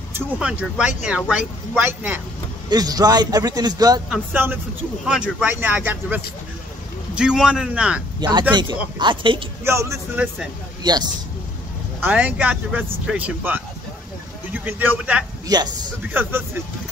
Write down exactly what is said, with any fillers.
two hundred right now, right right now. It's dried, everything is good? I'm selling it for two hundred right now. I got the rest. Do you want it or not? Yeah, I'm I take talking. it. I take it. Yo, listen, listen. Yes. I ain't got the registration, but you can deal with that? Yes. Because listen.